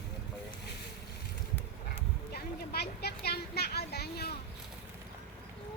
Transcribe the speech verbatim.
Chậm cho bánh chắc chậm đã ở đợi nhau.